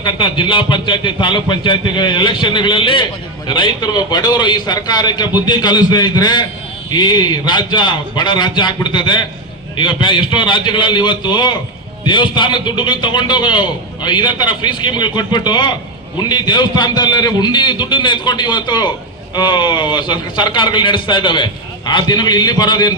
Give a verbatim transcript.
ಜಿಲ್ಲಾ ಪಂಚಾಯತಿ ತಾಲೂಕ್ ಪಂಚಾಯತಿ ಎಲೆಕ್ಷನ್ಗಳಲ್ಲಿ ರೈತರು ಬಡವರು ಈ ಸರ್ಕಾರಕ್ಕೆ ಬುದ್ಧಿ ಕಲಿಸದೇ ಇದ್ರೆ ಈ ರಾಜ್ಯ ಬಡ ರಾಜ್ಯ ಆಗ್ಬಿಡ್ತದೆ. ಈಗ ಎಷ್ಟೋ ರಾಜ್ಯಗಳಲ್ಲಿ ಇವತ್ತು ದೇವಸ್ಥಾನದ ದುಡ್ಡುಗಳು ತಗೊಂಡು ಇದೇ ತರ ಫ್ರೀ ಸ್ಕೀಮ್ಗಳು ಕೊಟ್ಬಿಟ್ಟು ಉಂಡಿ ದೇವಸ್ಥಾನದಲ್ಲಿ ಉಂಡಿ ದುಡ್ಡನ್ನ ಎತ್ಕೊಂಡು ಇವತ್ತು ಸರ್ಕಾರಗಳು ನಡೆಸ್ತಾ ಇದ್ದಾವೆ. ಆ ದಿನಗಳು ಇಲ್ಲಿ ಬರೋದೇನು